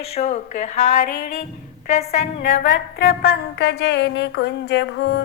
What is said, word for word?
शोकहारिणि प्रसन्नवक्त्र पंकजे निकुंज भू